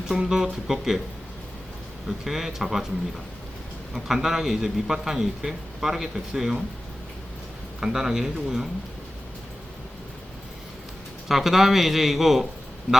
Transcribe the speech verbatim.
좀 더 두껍게 이렇게 잡아줍니다. 간단하게 이제 밑바탕이 이렇게 빠르게 됐어요. 간단하게 해주고요. 자, 그 다음에 이제 이거 나